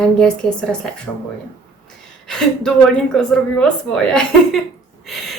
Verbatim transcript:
Angielski jest coraz lepszy ogólnie. Duolingo zrobiło swoje.